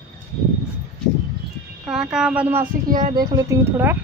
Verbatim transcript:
कहाँ कहाँ बदमाशी किया है देख लेती हूँ थोड़ा।